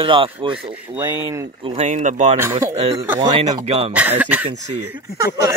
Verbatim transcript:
off with laying laying the bottom with a line of gum, as you can see.